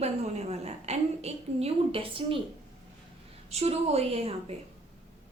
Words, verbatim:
बंद होने वाला है एंड एक न्यू डेस्टिनी शुरू हो रही है यहाँ पे।